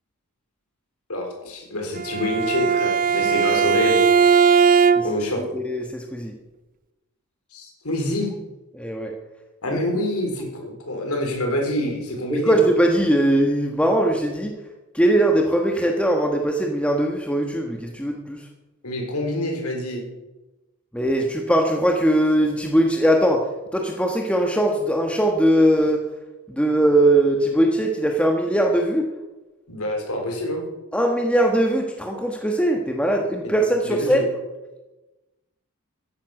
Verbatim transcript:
Alors, ti bah, c'est Thibaut InShape, frère, mais c'est grâce au réel, au short. C'est c'est Squeezie. Squeezie? Et ouais. Ah mais oui, c'est con con non mais tu m'as pas dit, c'est Mais quoi, je t'ai compliqué. pas dit, euh, marrant, je t'ai dit, quel est l'un des premiers créateurs à avoir dépassé le milliard de vues sur YouTube? Qu'est-ce que tu veux de plus? Mais combiné, tu m'as dit. Mais tu parles, tu crois que Thibaut Inchete. Et attends, toi tu pensais qu'un chant, un chant de, de euh, Thibaut Inchete, il a fait un milliard de vues? Bah, c'est pas impossible, hein. Un milliard de vues, tu te rends compte ce que c'est? T'es malade? Une Mais personne sur mais sept?